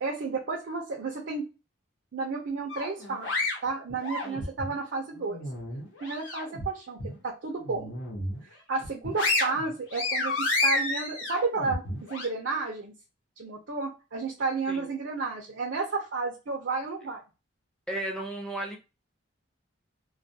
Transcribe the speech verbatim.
É assim, depois que você... Você tem, na minha opinião, três fases, tá? Na minha opinião, você estava na fase dois. A primeira fase é paixão, que tá tudo bom. A segunda fase é quando a gente está alinhando... Sabe aquelas engrenagens de motor? A gente está alinhando Sim. as engrenagens. É nessa fase que eu vai ou não vai. É, não, não ali...